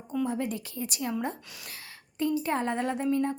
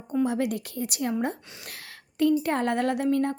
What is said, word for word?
এরকমভাবে দেখিয়েছি আমরা। তিনটে আলাদা আলাদা মিনা